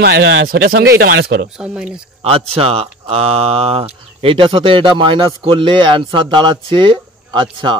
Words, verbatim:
সেটার সঙ্গে এটা মাইনাস করো, সব মাইনাস। আচ্ছা এইটার সাথে এটা মাইনাস করলে অ্যান্সার দাঁড়াচ্ছে আচ্ছা